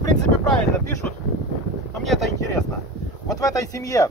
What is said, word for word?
В принципе, правильно пишут, но мне это интересно. Вот в этой семье